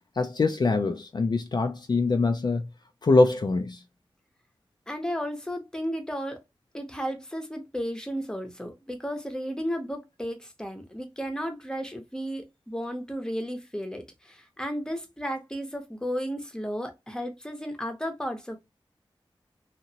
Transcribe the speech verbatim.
as just labels, and we start seeing them as a full of stories. And I also think it all it helps us with patience also, because reading a book takes time. We cannot rush if we want to really feel it. And this practice of going slow helps us in other parts of